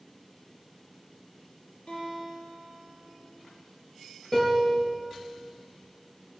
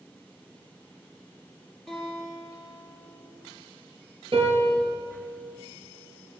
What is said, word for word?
(no speech)